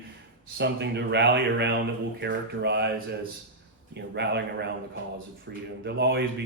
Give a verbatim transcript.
something to rally around that we'll characterize as, you know, rallying around the cause of freedom. There'll always be